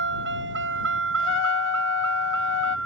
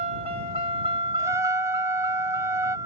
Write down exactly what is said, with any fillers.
(no speech)